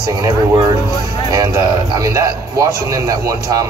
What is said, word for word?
singing every word, and uh, I mean that watching them that one time.